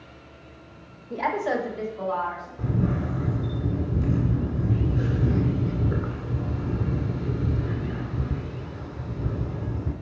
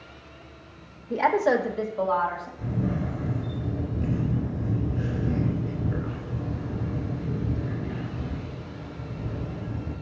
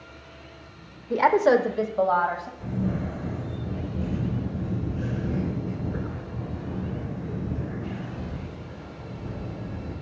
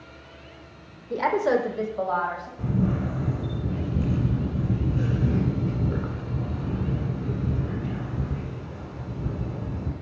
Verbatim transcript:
The episodes of this ballad are